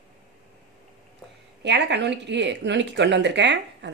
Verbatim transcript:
ஏலக்காய் நுணுக்கி நுணுக்கி கொண்டு வந்திருக்கேன்.